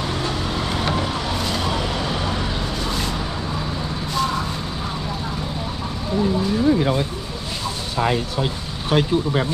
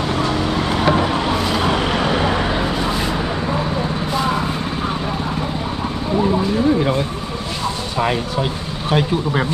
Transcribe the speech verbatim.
นี่เราไปใส่ซอยซอยจุตัวแบบ